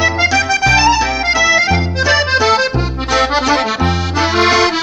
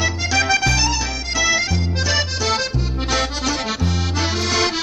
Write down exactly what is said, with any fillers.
(no speech)